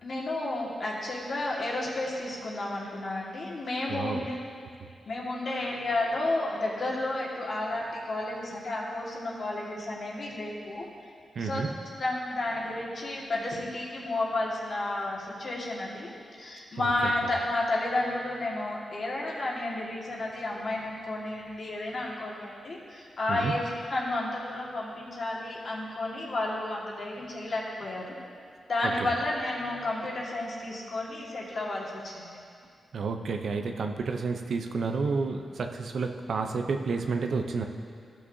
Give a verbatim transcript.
నేను యాక్చువల్‌గా ఏరోస్పేస్ తీసుకుందాం అనుకున్నానండి. మేము వావ్! ఉండే ఓకే. మేముండే ఏరియాలో దగ్గరలో ఎటు అలాంటి కాలేజెస్ అంటే ఆ కోర్స్ ఉన్న కాలేజెస్ అనేవి లేవు. సో, హుహు. ఖచ్చితంగా దాని గురించి పెద్ద సిటీకి మూవ్ అవ్వాల్సిన సిట్యుయేషన్ అది. మా ఓకే. ఓకే. త మా తల్లిదండ్రులు నేను ఏదైనా కానియండి రీజన్ అది అమ్మాయిని అనుకోనియండి, ఏదైనా అనుకోనియండి. ఆ హుహు. ఏజ్‌లో నన్ను అంత దూరం పంపించాలి అనుకోని వాళ్ళు అంత ధైర్యం చేయలేకపోయారు. ఓకే. దానివల్ల నేను కంప్యూటర్ సైన్స్ తీసుకొని సెటిల్ అవ్వాల్సొచ్చింది. ఓకే. ఓకే. అయితే కంప్యూటర్ సైన్స్ తీసుకున్నారు. సక్సెస్‌ఫుల్‌గా పాస్ అయిపోయి ప్లేస్‌మెంట్ అయితే వచ్చిందనమాట.